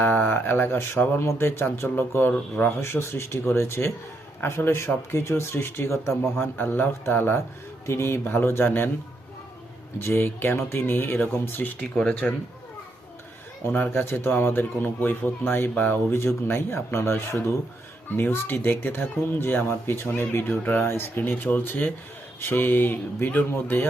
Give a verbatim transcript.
এলাকার সবার মধ্যে চাঞ্চল্যকর রহস্য সৃষ্টি করেছে। আসলে সব কিছু সৃষ্টিকর্তা মহান আল্লাহ তাআলা তিনি ভালো জানেন যে কেন তিনি এরকম সৃষ্টি করেছেন। ওনার কাছে তো আমাদের কোনো কৈফিয়ত নাই বা অভিযোগ নাই। আপনারা শুধু নিউজটি দেখতে থাকুন যে আমার পিছনে ভিডিওটা স্ক্রিনে চলছে, সেই ভিডিওর মধ্যে